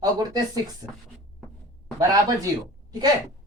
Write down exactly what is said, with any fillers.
और गुणित सिक्स बराबर जीरो। ठीक है,